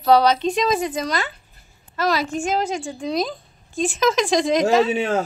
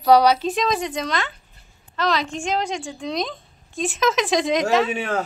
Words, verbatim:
বাবা কিসে বসেছো মা? মা কিসে বসেছো তুমি? কিসে বসেছো এটা?